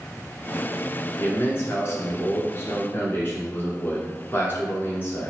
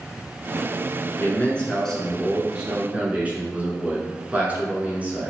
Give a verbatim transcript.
The immense house of the old stone foundation was of wood, plastered on the inside.